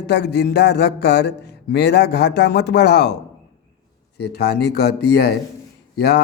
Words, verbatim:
तक जिंदा रखकर मेरा घाटा मत बढ़ाओ। सेठानी कहती है, यह